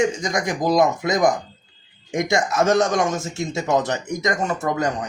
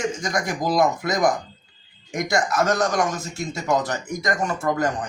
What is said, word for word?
যেটাকে বললাম ফ্লেভার, এটা অ্যাভেলেবেল আমাদের কাছে কিনতে পাওয়া যায়, এইটার কোনো প্রবলেম হয়